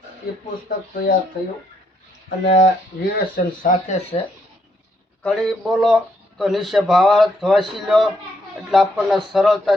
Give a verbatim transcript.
એ પુસ્તક તૈયાર થયું અને વિવેચન સાથે છે. કડી બોલો તો નીચે ભાવાર્થ વાંચી લો એટલે આપણને સરળતા